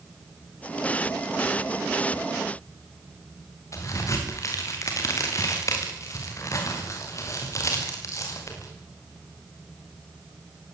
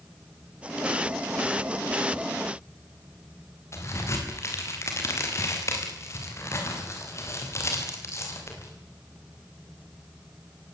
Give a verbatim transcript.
(no speech)